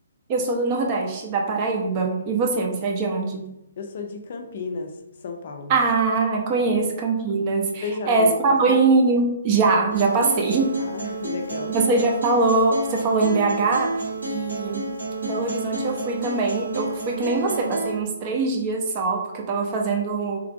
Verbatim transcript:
Eu sou do Nordeste, da Paraíba. E você, você é de onde? Eu sou de Campinas, São Paulo. Ah, conheço Campinas. Você já É, você veio pra falou cá? em... Já, já passei. Ah, que legal. Você já falou, você falou em B H e Belo Horizonte eu fui também. Eu fui que nem você, passei uns três dias só, porque eu tava fazendo